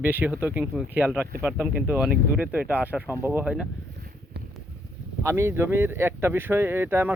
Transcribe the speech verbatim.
বেশি হতো কিন্তু খেয়াল রাখতে পারতাম, কিন্তু অনেক দূরে তো এটা আসা সম্ভব হয় না। আমি জমির একটা বিষয়, এটা আমার